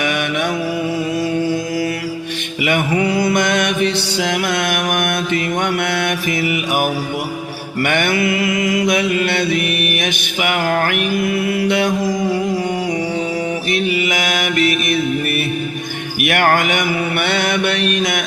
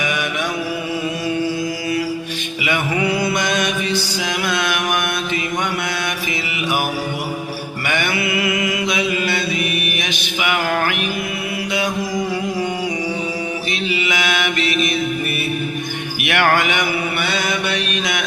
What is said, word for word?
نوم له ما في السماوات وما في الأرض من ذا الذي يشفع عنده إلا بإذنه يعلم ما بين